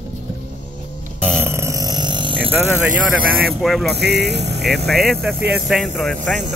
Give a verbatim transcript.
Entonces, señores, vean el pueblo aquí. Este, este sí es el centro del centro.